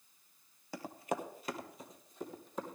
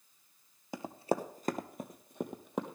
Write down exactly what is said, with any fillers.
(no speech)